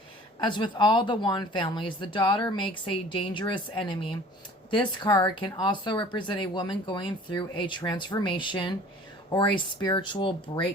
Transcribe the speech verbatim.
As with all the wand families, the daughter makes a dangerous enemy. This card can also represent a woman going through a transformation or a spiritual break.